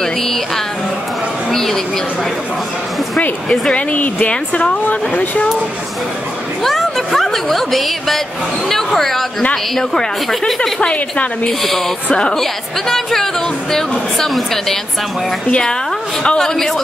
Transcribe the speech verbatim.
Really, um, really, really likable. That's great. Is there any dance at all on, on the show? Well, there probably will be, but no choreography. Not no choreographer. Because it's a play, it's not a musical, so. Yes, but I'm sure they'll, they'll, someone's gonna dance somewhere. Yeah. Oh, I mean,